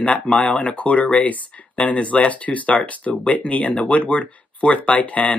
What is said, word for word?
in that mile and a quarter race. Then in his last two starts, the Whitney and the Woodward, fourth by ten.